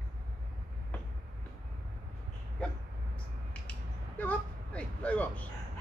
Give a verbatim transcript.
Yep. Come on. Hey, low arms.